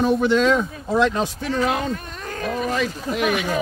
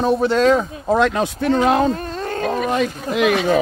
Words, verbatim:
over there. All right, now spin around. All right, there you go.